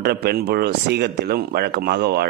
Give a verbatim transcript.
பெண்புழு சீகத்திலும் வழக்கமாக வாழும்.